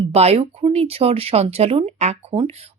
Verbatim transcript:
বায়ু ঘূর্ণিঝড় সঞ্চালন এখন